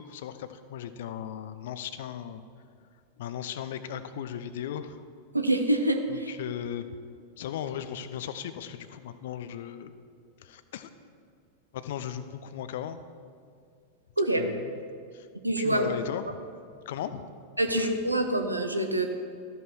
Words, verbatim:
Faut savoir qu'après moi j'étais un ancien, un ancien mec accro aux jeux vidéo. Ok. Donc euh, ça va, en vrai je m'en suis bien sorti parce que du coup maintenant je maintenant je joue beaucoup moins qu'avant. Ok. Tu joues à quoi? Et toi? Comment? Tu joues quoi comme jeu de